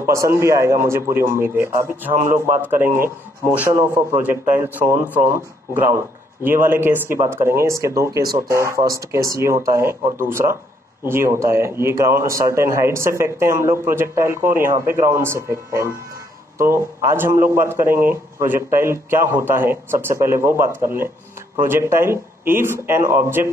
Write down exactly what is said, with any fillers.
पसंद भी आएगा, मुझे पूरी उम्मीद है। अभी हम लोग बात करेंगे motion of a projectile throne from ground, ये वाले केस की बात करेंगे। इसके दो केस होते हैं, फर्स्ट केस ये होता है और दूसरा ये होता है। ये ग्राउंड सर्टेन हाइट से फेंकते हैं हम लोग प्रोजेक्टाइल को और यहाँ पे ग्राउंड से फेंकते हैं। तो आज हम लोग बात करेंगे प्रोजेक्टाइल क्या होता है, सबसे पहले वो बात कर लें। Projectile, if an object